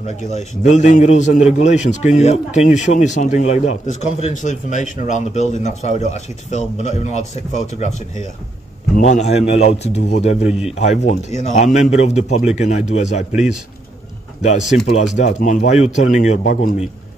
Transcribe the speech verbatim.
regulations. Building rules and regulations. Can you yeah. can you show me something like that? There's confidential information around the building. That's why we don't ask you to film. We're not even allowed to take photographs in here. Man, I am allowed to do whatever I want. You know, I'm a member of the public and I do as I please. That's simple as that. Man, why are you turning your back on me?